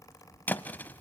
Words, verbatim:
(no speech)